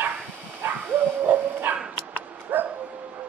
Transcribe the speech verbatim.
(no speech)